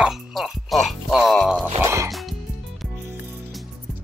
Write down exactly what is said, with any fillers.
Ah, ah, ah, ah.